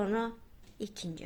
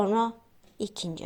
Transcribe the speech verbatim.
Sonra ikinci.